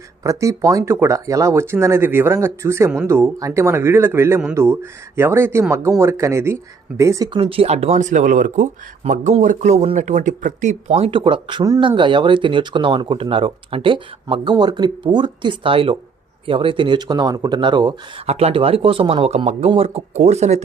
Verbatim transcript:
ప్రతి పాయింట్ కూడా ఎలా వచ్చిందనేది వివరంగా చూసే ముందు, అంటే మన వీడియోలోకి వెళ్ళే ముందు, ఎవరైతే మగ్గం వర్క్ అనేది బేసిక్ నుంచి అడ్వాన్స్ లెవెల్ వరకు మగ్గం వర్క్లో ఉన్నటువంటి ప్రతి పాయింట్ కూడా క్షుణ్ణంగా ఎవరైతే నేర్చుకుందాం అనుకుంటున్నారో, అంటే మగ్గం వర్క్ని పూర్తి స్థాయిలో ఎవరైతే నేర్చుకుందాం అనుకుంటున్నారో అట్లాంటి వారి కోసం మనం ఒక మగ్గం వర్క్ కోర్స్ అనేది